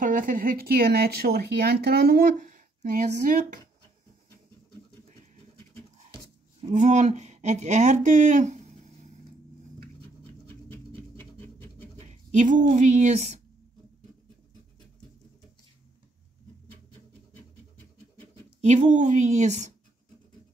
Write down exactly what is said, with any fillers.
felületet, hogy kijön egy sor hiánytalanul. Nézzük. Van egy erdő, ivóvíz, ivóvíz,